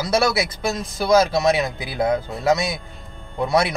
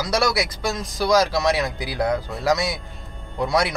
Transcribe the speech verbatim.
அந்தளவுக்கு எக்ஸ்பென்சிவாக இருக்க மாதிரி எனக்கு தெரியல. ஸோ எல்லாமே ஒரு மாதிரி